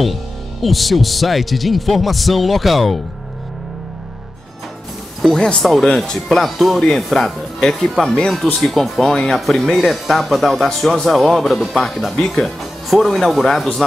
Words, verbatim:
O seu site de informação local. O restaurante Platô e Entrada, equipamentos que compõem a primeira etapa da audaciosa obra do Parque da Bica, foram inaugurados na